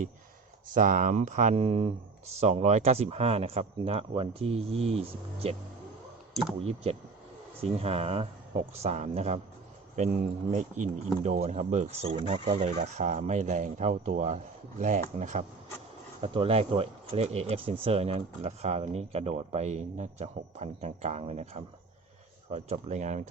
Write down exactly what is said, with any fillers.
สามพันสองร้อยเก้าสิบห้านะครับณวันที่ยี่สิบเจ็ดยี่สิบเจ็ดสิงหาหกสามนะครับเป็น Make in Indo นะครับเบิกศูนย์ครับก็เลยราคาไม่แรงเท่าตัวแรกนะครับแล้วตัวแรกตัวเรียก เอ เอฟ Sensor นั้นราคาตัวนี้กระโดดไปน่าจะ หกพัน กลางๆเลยนะครับขอจบรายงาน